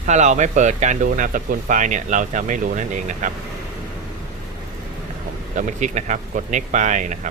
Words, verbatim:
ถ้าเราไม่เปิดการดูนามสกุลไฟล์เนี่ยเราจะไม่รู้นั่นเองนะครับเรามาคลิกนะครับกด next ไปนะครับ